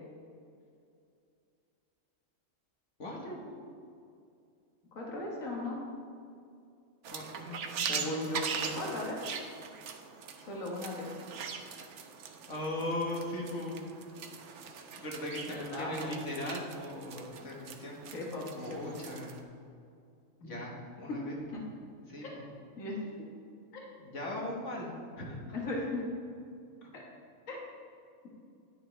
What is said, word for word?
Quatro? Cuatro veces o no. Según yo, cuatro veces. Solo una vez. Oh, tipo. ¿Verdad que esta canción es literal? ¿O está diciendo? Sí, por favor. Ya, una vez. Sí. Ya vamos mal.